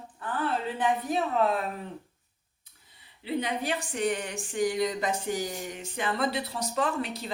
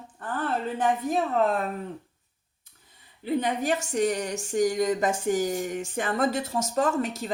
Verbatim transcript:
Hein, le navire, euh, le navire c'est bah, c'est un mode de transport, mais qui va